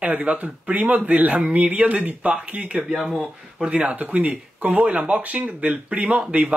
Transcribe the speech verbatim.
È arrivato il primo della miriade di pacchi che abbiamo ordinato, quindi con voi l'unboxing del primo dei vari